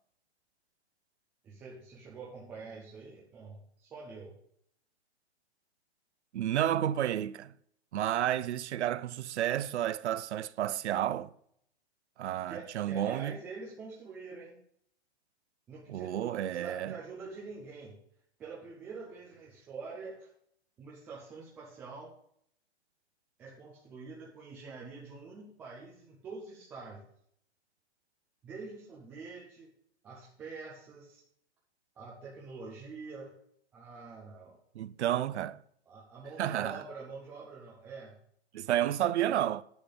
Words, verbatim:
E você, você chegou a acompanhar isso aí? Não, só deu. Não acompanhei, cara. Mas eles chegaram com sucesso à estação espacial, Que, a que aliás, Tiangong. eles construíram, hein? Não, pedi- não Oh, precisaram de é. ajuda de ninguém. Pela primeira vez na história, uma estação espacial é construída com engenharia de um único país em todos os estágios, desde o foguete, as peças, a tecnologia, a, Então, cara. a, a mão de obra, a mão de obra não, é, Isso aí eu não sabia, não.